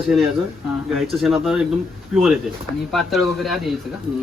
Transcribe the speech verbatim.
शेण याचं गाईचं शेण आता एकदम प्युअर येते आणि पातळ वगैरे आधी यायचं का?